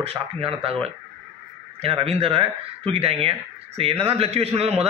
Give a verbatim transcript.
ஒரு ஷாக்கிங்கான தகவல். ஏன்னா ரவீந்தரை தூக்கிட்டாங்க. சரி, என்ன தான் ஃப்ளக்சுவேஷன் முதல்